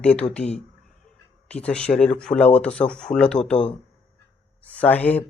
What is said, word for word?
देत होती. तिचं शरीर फुलावं तसं फुलत होतं. साहेब